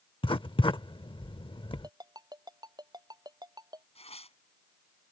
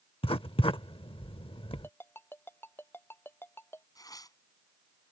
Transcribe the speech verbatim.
(no speech)